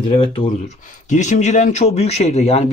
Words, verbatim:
Evet doğrudur. Girişimcilerin çoğu büyük şehirde, yani